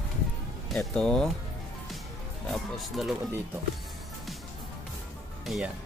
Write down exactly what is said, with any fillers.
Ito. Tapos dalawa dito. Ayan.